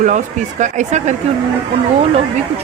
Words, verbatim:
blouse piece का, ऐसा करके उन, उन वो लोग भी कुछ